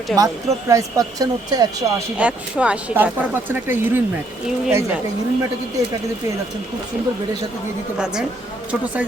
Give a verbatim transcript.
মাত্র প্রাইস পাচ্ছেন হচ্ছে একশো আশি টাকা একশো আশি টাকা। তারপরে পাচ্ছেন একটা ইউরিন ম্যাট, এই যে একটা ইউরিন ম্যাটও কিন্তু এই প্যাকেজে পেয়ে যাচ্ছেন, খুব সুন্দর বেডের সাথে দিয়ে দিতে পারবেন। ছোট সাইজ